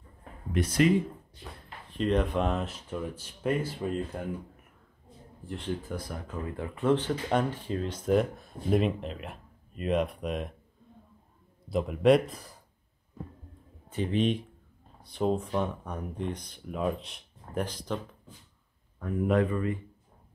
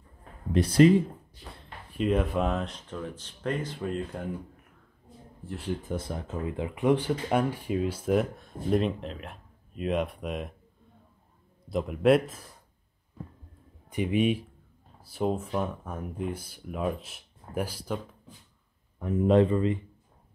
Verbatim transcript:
B C. Here you have a storage space where you can use it as a corridor closet, and here is the living area. You have the double bed, T V, sofa, and this large desktop and library